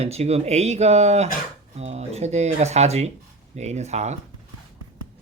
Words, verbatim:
지금 A가 어, 최대가 사지. A는 사.